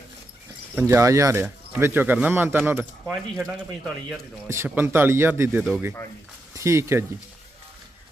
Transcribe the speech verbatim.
ਪੰਜਾਹ ਹਜ਼ਾਰ ਆ ਵਿੱਚੋਂ ਕਰਨਾ ਮਾਨਤਾ ਨੋਰ ਪੰਜ ਹੀ ਛੱਡਾਂਗੇ ਪੰਤਾਲੀ ਹਜ਼ਾਰ ਦੀ ਦਵਾਂਗੇ। ਅੱਛਾ ਪੰਤਾਲੀ ਹਜ਼ਾਰ ਦੀ ਦੇ ਦੋਗੇ। ਹਾਂਜੀ ਠੀਕ ਹੈ ਜੀ।